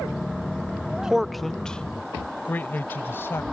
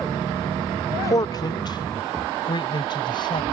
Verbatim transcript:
Portland, great way to the sun.